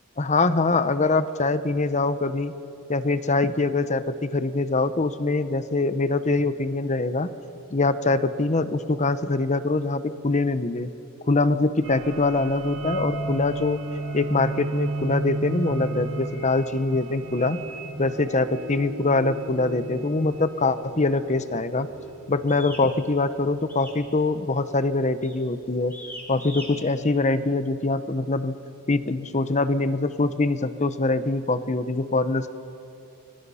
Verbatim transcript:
हाँ हाँ, अगर आप चाय पीने जाओ कभी, या फिर चाय की अगर चाय पत्ती खरीदने जाओ, तो उसमें जैसे मेरा तो यही ओपिनियन रहेगा कि आप चाय पत्ती ना उस दुकान से खरीदा करो जहाँ पे खुले में मिले। खुला मतलब कि पैकेट वाला अलग होता है, और खुला जो एक मार्केट में खुला देते हैं ना वो अलग रहता है। जैसे दालचीनी देते हैं खुला, वैसे चाय पत्ती भी पूरा अलग खुला देते हैं, तो वो मतलब काफ़ी अलग टेस्ट आएगा। बट मैं अगर कॉफ़ी की बात करूँ तो कॉफ़ी तो बहुत सारी वैरायटी की होती है। कॉफ़ी तो कुछ ऐसी वैरायटी है जो कि आप मतलब पी सोचना भी नहीं, मतलब सोच भी नहीं सकते उस वैरायटी की कॉफी होगी जो फॉरेनर्स।